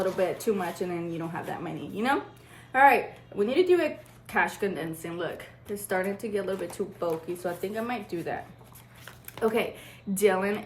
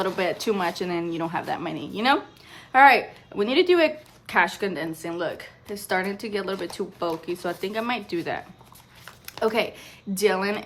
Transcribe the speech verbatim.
a little bit too much and then you don't have that many, you know? All right, we need to do a cash condensing. Look, it's starting to get a little bit too bulky, so I think I might do that. Okay, Dylan